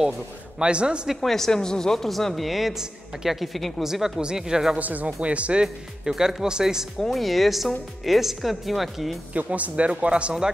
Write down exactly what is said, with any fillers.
Mas antes de conhecermos os outros ambientes, aqui, aqui fica inclusive a cozinha, que já já vocês vão conhecer, eu quero que vocês conheçam esse cantinho aqui, que eu considero o coração da